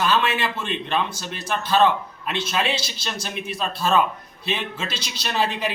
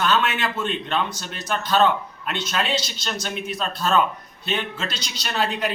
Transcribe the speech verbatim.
सहा महिन्यापूर्वी ग्रामसभेचा ठराव आणि शालेय शिक्षण समितीचा ठराव हे गट शिक्षण अधिकारी